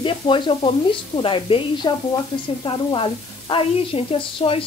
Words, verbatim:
Depois eu vou misturar bem e já vou acrescentar o alho. Aí, gente, é só